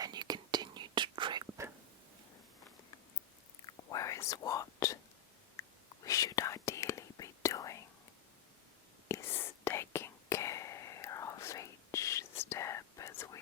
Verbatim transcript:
and you continue to trip. Whereas what we should ideally be doing is taking care of each step as we